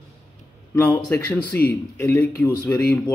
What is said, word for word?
Now section C, L A Q is very important.